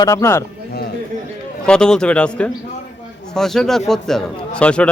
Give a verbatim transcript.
আপনার কত বলছে বেটা আজকে? ছয়শো টাকা করতে হবে। ছয়শো টাকা